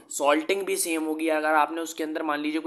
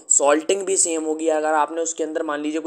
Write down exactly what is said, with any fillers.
Salting भी same होगी। अगर आपने उसके अंदर मान लीजिए